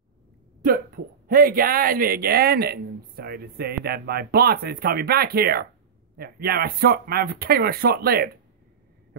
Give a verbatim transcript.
Deadpool. Hey guys, me again, and I'm sorry to say that my boss is coming back here. Yeah, yeah, my short, my time was short-lived.